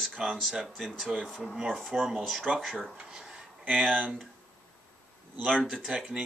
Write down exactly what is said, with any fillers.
concept into a more formal structure and learned the technique